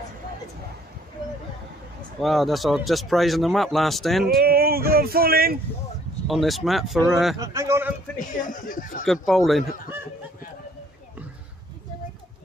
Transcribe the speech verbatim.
Wow, that's I was just praising them up last end. Oh, go on, fall in. On this map for uh, hang on, I haven't finished yet. Good bowling.